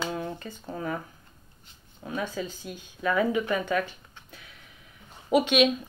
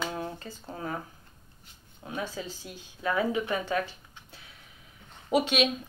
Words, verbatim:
Qu'est-ce qu'on a? On a celle-ci, la reine de Pentacle. Ok,